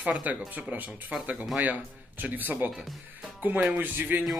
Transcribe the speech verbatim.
czwartego, przepraszam, czwartego maja, czyli w sobotę. Ku mojemu zdziwieniu